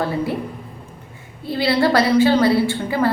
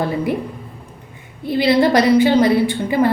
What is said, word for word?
కావాలండి. ఈ విధంగా పది నిమిషాలు మరిగించుకుంటే మన